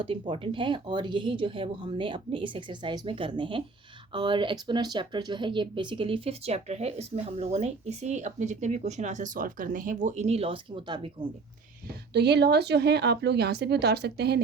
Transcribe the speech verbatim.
बहुत इंपॉर्टेंट है और यही जो है वो हमने अपने इस एक्सरसाइज में करने हैं। और एक्सपोनेंट्स चैप्टर जो है ये बेसिकली फिफ्थ चैप्टर है, इसमें हम लोगों ने इसी अपने जितने भी क्वेश्चन आंसर सॉल्व करने हैं वो इन्हीं लॉज के मुताबिक होंगे। तो ये लॉज जो हैं आप लोग यहाँ से भी उतार सकते हैं,